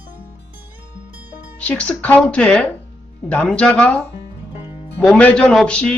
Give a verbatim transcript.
식스 카운트에 남자가 몸회전 없이